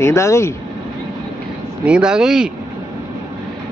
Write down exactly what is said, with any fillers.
नींद आ गई नींद आ गई